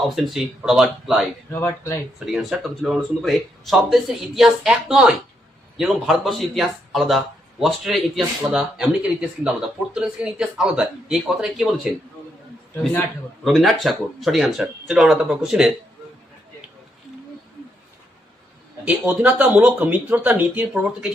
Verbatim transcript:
Option C Robert Clive. Robert Clive সঠিক answer. তবে চলো আমরা সুন্দর করে সব দেশের ইতিহাস এক নয়, যেরকম ভারতবর্ষের ইতিহাস আলাদা, অস্ট্রেলিয়ার ইতিহাস আলাদা, আমেরিকার ইতিহাস কিন্তু আলাদা, পর্তুগালের ইতিহাস আলাদা। এই কথাটা কে বলেছেন? রবীন্দ্রনাথ ঠাকুর। রবীন্দ্রনাথ ঠাকুর সঠিক অ্যান্সার। চলো আমরা তারপর কোশ্চেনে, এই অধীনতামূলক মিত্রতা নীতির প্রবর্তক